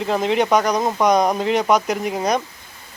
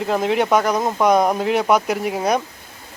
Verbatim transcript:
அந்த வீடியோ பார்க்காதவங்க அந்த வீடியோ பார்த்து தெரிஞ்சுக்கோங்க.